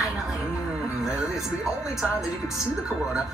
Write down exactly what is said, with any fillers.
Finally. Mm, and it's the only time that you can see the corona